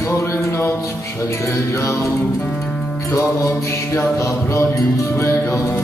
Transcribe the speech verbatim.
Który noc przesiedział, kto od świata bronił złego.